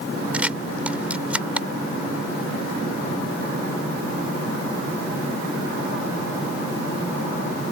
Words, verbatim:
(no speech)